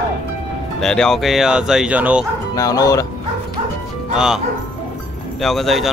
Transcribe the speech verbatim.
để đeo cái dây cho nô. Nào nô đâu. À, đeo cái dây cho